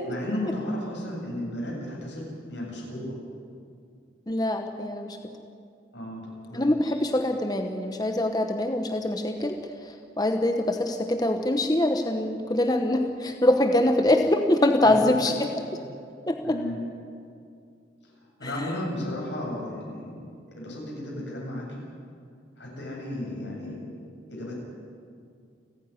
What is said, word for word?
مع إنه متوارث أصلًا إن البنات بتعتذر يعني بصعوبة. لا، هي أنا مش كده. آه، طب أنا ما كويس. باحبش وجع الدماغ، يعني مش عايزة وجع دماغ ومش عايزة مشاكل، وعايزة الدنيا تبقى سلسة كده وتمشي علشان كلنا ن نروح الجنة في الآخر وما آه نتعذبش يعني. بالضبط، تمام. أنا عمومًا بصراحة يعني اتبسطت جدًا بالكلام معاكِ، حتى يعني يعني إجابات